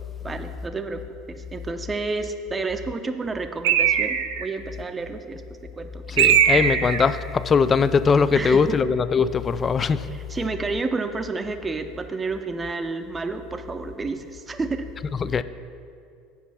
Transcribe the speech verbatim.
Vale, no te preocupes. Entonces, te agradezco mucho por la recomendación. Voy a empezar a leerlos y después te cuento. Sí, hey, me cuentas absolutamente todo lo que te guste y lo que no te guste, por favor. Si me encariño con un personaje que va a tener un final malo, por favor, me dices. Ok.